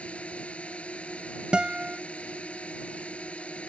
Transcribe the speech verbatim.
(no speech)